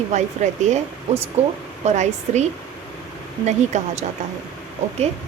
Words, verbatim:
Wife रहती है उसको पराई स्त्री नहीं कहा जाता है। ओके।